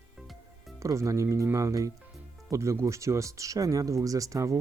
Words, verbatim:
Porównanie minimalnej odległości ostrzenia dwóch zestawów